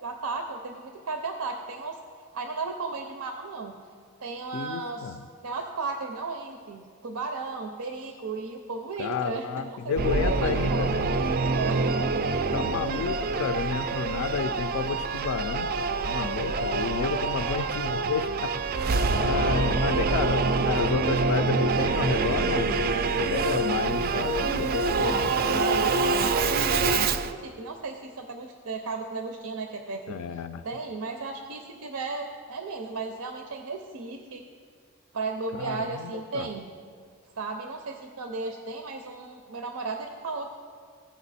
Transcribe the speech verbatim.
do ataque, tem muito caso de ataque. Tem umas, aí não leva para o meio de mato, não. Tem umas, tem umas placas, não entre, tubarão, perigo, e o povo entra. Ah, que nego entra aí. Tá maluco, cara, não entra nada aí, tem bagulho de tubarão. Maluco, o nego com uma banquinha no rosto. Mas vem cá, as outras praias não tem uma negócio. Não sei se Santa Agostinho, Cabo Santo Agostinho, né, que é perto, é. Tem, mas acho que se tiver é menos, mas realmente é em Recife, praia de Boa Viagem, assim, tem, sabe? Não sei se em Candeias tem, mas um, meu namorado ele falou